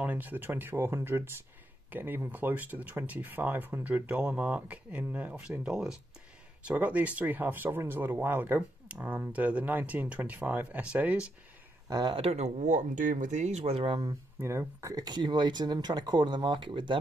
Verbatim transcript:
on into the twenty-four hundreds, getting even close to the twenty-five hundred dollar mark in uh, obviously in dollars. So I got these three half sovereigns a little while ago, and uh, the nineteen twenty-five S As. Uh, I don't know what I'm doing with these, whether I'm, you know, accumulating them, trying to corner the market with them.